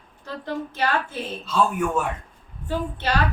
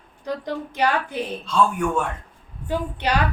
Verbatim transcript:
तो तुम क्या थे? How you were? तुम क्या